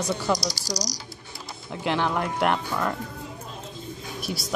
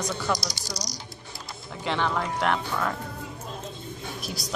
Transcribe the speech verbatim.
There's a cover too. Again, I like that part. Keeps